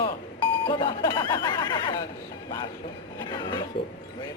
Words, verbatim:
Paso.